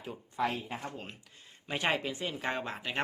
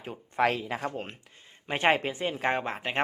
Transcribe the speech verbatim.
จุดไฟนะครับผมไม่ใช่เป็นเส้นกากบาทนะครับ